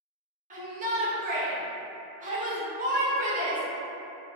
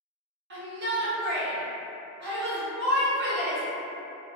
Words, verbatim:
I'm not afraid. I was born for this.